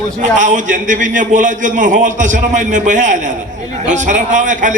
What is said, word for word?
હું જયંતિભાઈ ને બોલાવ્યો મને હવાલતા શરમ આવી મેં બહ્યા આલ્યા શરમ આવે ખાલી